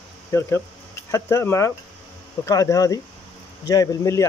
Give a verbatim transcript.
يركب. حتى مع القاعدة هذه جايب الملي